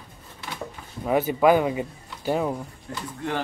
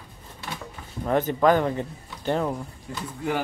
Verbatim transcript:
A ver si pasa porque tengo.